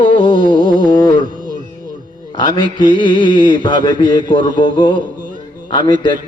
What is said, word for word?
আমি কিভাবে বিয়ে করব গো, আমি দেখ